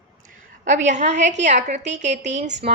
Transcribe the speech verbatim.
अब यहाँ है कि आकृति के तीन स्मार्ट